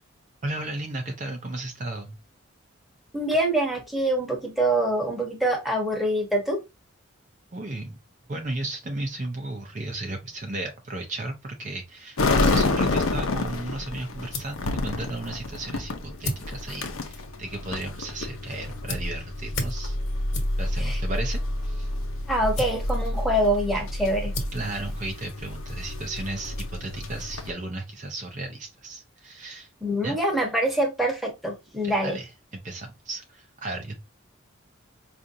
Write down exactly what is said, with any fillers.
Hola, hola Linda, ¿qué tal? ¿Cómo has estado? Bien, bien, aquí un poquito, un poquito aburridita tú. Uy, bueno, yo estoy- también estoy un poco aburrido, sería cuestión de aprovechar porque justo hace un rato estaba con unos amigos conversando y me contaron unas situaciones hipotéticas ahí de qué podríamos hacer caer para divertirnos. ¿Lo hacemos? ¿Te parece? Ah, ok, es como un juego, ya, chévere. Claro, un jueguito de preguntas, de situaciones hipotéticas y algunas quizás surrealistas. Mm, ¿Ya? Ya, me parece perfecto. Ya, Dale. dale, empezamos. A ver, yo